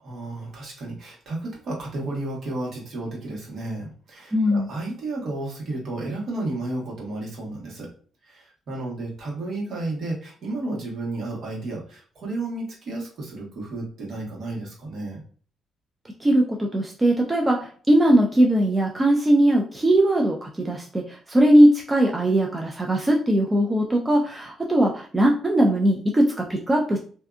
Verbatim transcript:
ああ、確かに。タグとかカテゴリー分けは実用的ですね。ただ、うん。アイデアが多すぎると選ぶのに迷うこともありそうなんです。なので、タグ以外で今の自分に合うアイデア、これを見つけやすくする工夫って何かないですかね？できることとして、例えば今の気分や関心に合うキーワードを書き出して、それに近いアイデアから探すっていう方法とか、あとはランダムにいくつかピックアップ